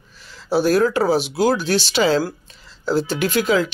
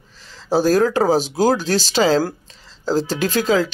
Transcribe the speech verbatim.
Now the ureter was good. This time with difficulty